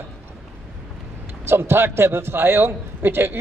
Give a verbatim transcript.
zum Tag der Befreiung mit der